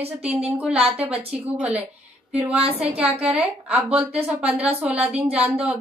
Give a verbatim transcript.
ऐसे तीन दिन को लाते बच्ची को बोले, फिर वहां से क्या करे, अब बोलते सो पंद्रह सोलह दिन जान दो।